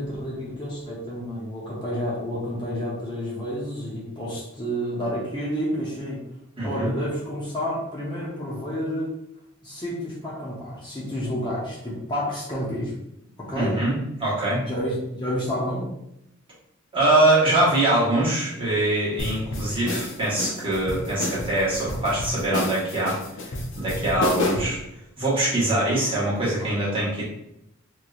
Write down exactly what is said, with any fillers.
Dentro daquilo que eu sei também. O acampei já, o acampei já três vezes e posso-te dar aqui a dica, Chico. Olha, Uhum. deves começar primeiro por ver sítios para acampar, sítios legais, tipo parques de campismo, ok? Uhum. Ok. Já viste, já viste algum? Ah, já vi alguns, e, e inclusive penso que, penso que até sou capaz de saber onde é que há, onde é que há alguns. Vou pesquisar isso, é uma coisa que ainda tenho que ir